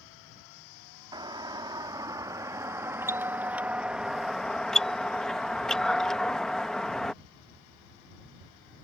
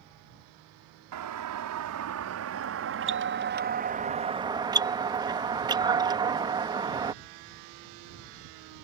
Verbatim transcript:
(no speech)